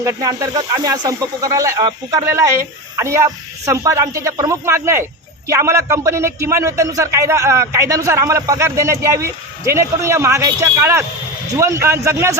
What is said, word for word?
संघटनेअंतर्गत आम्ही आज संप पुकारला पुकारलेला आहे आणि या संपात आमच्या ज्या प्रमुख मागण्या आहे की आम्हाला कंपनीने किमान वेतनानुसार कायदा कायद्यानुसार आम्हाला पगार देण्यात यावी, जेणेकरून या महागाईच्या काळात जीवन जगण्यासाठी